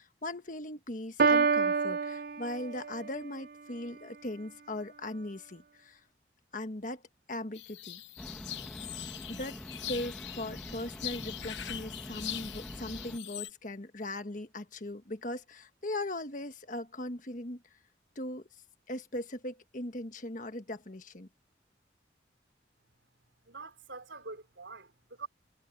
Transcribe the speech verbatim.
one feeling peace and comfort, while the other might feel tense or uneasy. And that ambiguity, that space for personal reflection is some, something words can rarely achieve because they are always uh, confident to s- a specific intention or a definition. That's such a good point.